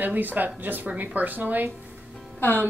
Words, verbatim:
At least that just for me personally. Um,